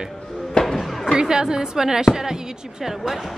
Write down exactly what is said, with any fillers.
three thousand in this one, and I shout out your YouTube channel. What?